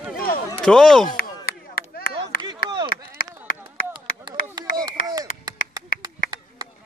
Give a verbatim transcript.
טוב!